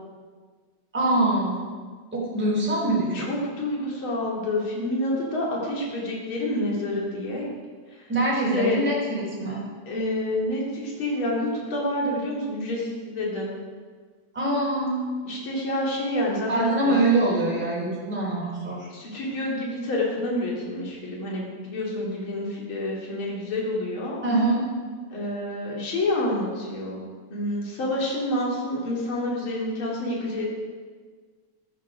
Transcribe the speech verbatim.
A! O duygusal mıydı film? Çok duygusaldı. Filmin adı da Ateş Böceklerin Mezarı diye. Nerede İşte, izledin? Netflix mi? eee, Netflix değil ya, YouTube'da vardı biliyor musun? Ücretsiz izledim. A! İşte, ya, şey, yani, zaten Bazen ama öyle oluyor ya, YouTube'da anlamak zor. Stüdyo Ghibli tarafından üretilmiş film. Hani, biliyorsun Ghibli'nin fi eee, filmleri güzel oluyor. Hı hı. Eee, şeyi anlatıyor, ımm, savaşın masum insanlar üzerindeki aslında yıkıcı